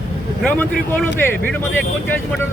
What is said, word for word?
गृहमंत्री कोण होते? बीडमध्ये एकोणचाळीस मर्डर